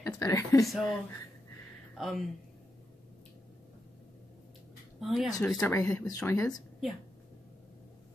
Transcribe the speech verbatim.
That's better. So, um, oh yeah. Should we start by with showing his? Yeah.